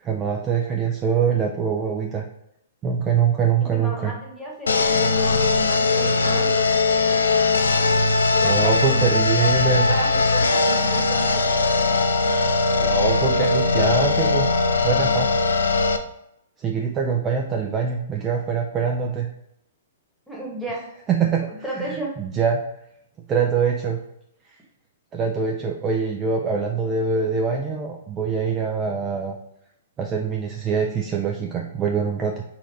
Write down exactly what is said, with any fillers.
Jamás te dejaría sola, pues, guagüita. Nunca, nunca, Es nunca, que mi mamá nunca. tendría celos cuando mi mamá se alejaba, entonces No, pues trataba de terrible. todas mis cosas y nunca, No, pues qué angustiante, pues. What the fuck. Si querés te acompaño hasta el baño. Me quedo afuera esperándote. ya, trato yo. Ya, trato hecho. Trato hecho. Oye, yo hablando de, de baño, voy a ir a, a hacer mi necesidad fisiológica. Vuelvo en un rato.